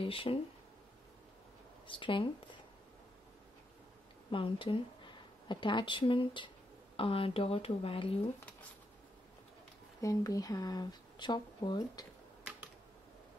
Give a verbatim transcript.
strength, mountain, attachment, uh, door to value. Then we have chop wood,